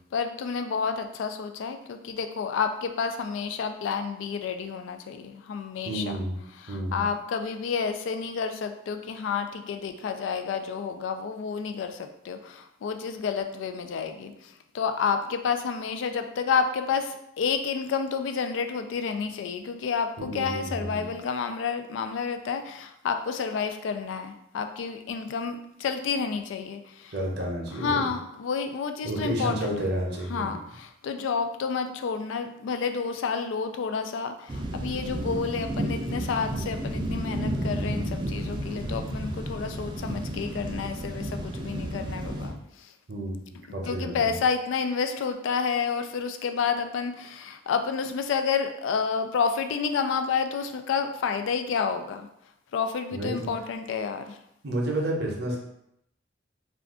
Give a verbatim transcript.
पर तुमने बहुत अच्छा सोचा है, क्योंकि देखो आपके पास हमेशा प्लान बी रेडी होना चाहिए, हमेशा। हम्म। हम्म। आप कभी भी ऐसे नहीं कर सकते हो कि हाँ ठीक है देखा जाएगा जो होगा वो वो नहीं कर सकते हो, वो चीज़ गलत वे में जाएगी। तो आपके पास हमेशा, जब तक आपके पास एक इनकम तो भी जनरेट होती रहनी चाहिए, क्योंकि आपको क्या है, हम्म। सर्वाइवल का मामला मामला रहता है। आपको सरवाइव करना है, आपकी इनकम चलती रहनी चाहिए। चलता रहना चाहिए। हाँ वही वो चीज़ तो रोटेशन चलते इम्पोर्टेंट। रहना चाहिए। हाँ तो जॉब तो मत छोड़ना, भले दो साल लो थोड़ा सा। अब ये जो गोल है, अपन इतने साल से अपन इतनी मेहनत कर रहे हैं इन सब चीज़ों के लिए, तो अपन को थोड़ा सोच समझ के ही करना है, ऐसे वैसा कुछ भी नहीं करना है बाबा। हम्म। क्योंकि काफी। पैसा इतना इन्वेस्ट होता है और फिर उसके बाद अपन अपन उसमें से अगर प्रॉफिट ही नहीं कमा पाए तो उसका फ़ायदा ही क्या होगा। प्रॉफिट भी तो नहीं, इम्पोर्टेंट है यार। मुझे पता है बिजनेस